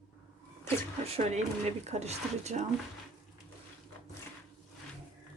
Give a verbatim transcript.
Şöyle elimle bir karıştıracağım.